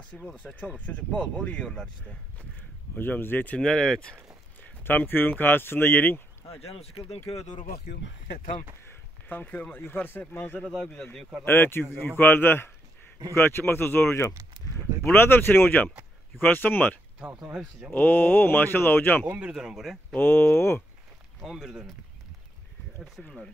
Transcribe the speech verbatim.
Nasip olursa çoluk çocuk bol bol yiyorlar işte. Hocam zeytinler evet. Tam köyün karşısında yerin. Ha, canım sıkıldım, köye doğru bakıyorum. tam tam köy yukarısı manzara daha güzeldi. Yukarıdan evet yukarıda yukarı çıkmak da zor hocam. Burada mı senin hocam? Yukarısı mı var? Tamam tamam hepsi canım. Oo maşallah dönüm. Hocam. on bir dönüm buraya. Oo. on bir dönüm. Hepsi bunların.